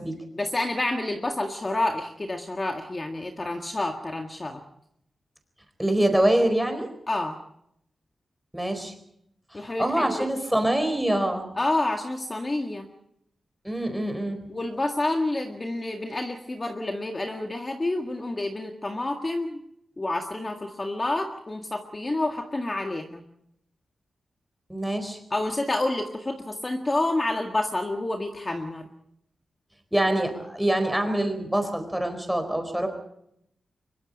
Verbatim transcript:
بس أنا باعمل البصل شرائح كده، شرائح يعني طرنشات طرنشات. اللي هي دواير يعني؟ آه. ماشي. يا حبيبة اه عشان قلبي. الصينية. آه عشان الصينية. امم امم والبصل بن... بنقلب فيه برضو لما يبقى لونه ذهبي، وبنقوم جايبين الطماطم وعصرينها في الخلاط ومصفيينها وحاطينها عليها. ماشي. او نسيت اقول لك تحط فصين توم على البصل وهو بيتحمر. يعني يعني اعمل البصل طرنشات او شرائح